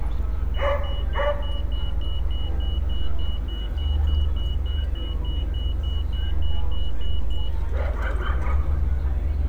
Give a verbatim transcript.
(no speech)